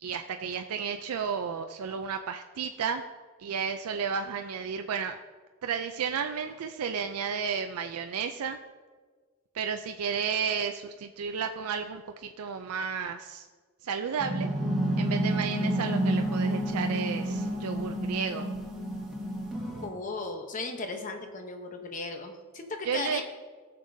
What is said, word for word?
y hasta que ya estén hechos solo una pastita, y a eso le vas a añadir, bueno, tradicionalmente se le añade mayonesa, pero si quieres sustituirla con algo un poquito más saludable, en vez de mayonesa lo que le puedes echar es yogur griego. Oh, suena interesante con yogur griego. Siento que yo le...